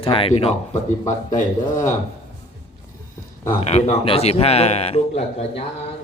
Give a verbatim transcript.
ถ่ายพี่น้องปฏิบัติได้เด้อเดี๋ยวสิผ้าลูกหลักกระยาง